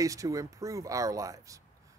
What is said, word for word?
ways to improve our lives.